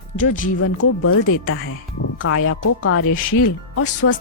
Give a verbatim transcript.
जो जीवन को बल देता है, काया को कार्यशील और स्वस्थ